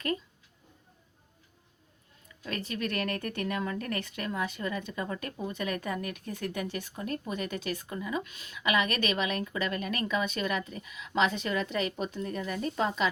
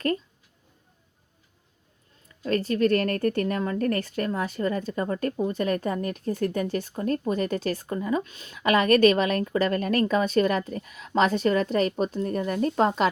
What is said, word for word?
అందరికీ వెజ్ బిర్యానీ అయితే తిన్నామండి. నెక్స్ట్ డే మహాశివరాత్రి కాబట్టి పూజలు అయితే అన్నిటికీ సిద్ధం చేసుకొని పూజ అయితే చేసుకున్నాను. అలాగే దేవాలయంకి కూడా వెళ్ళాను. ఇంకా శివరాత్రి మాస శివరాత్రి అయిపోతుంది కదండి.